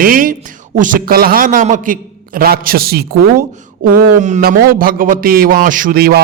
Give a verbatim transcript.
ने उस कलहा नामक राक्षसी को ओम नमो भगवते वासुदेवा